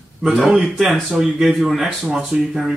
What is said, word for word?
But yeah. only ten, so you gave you an extra one so you can